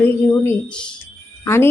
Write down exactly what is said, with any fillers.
घेऊन ये आणि